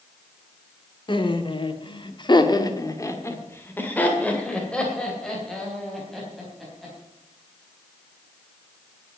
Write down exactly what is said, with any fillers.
(no speech)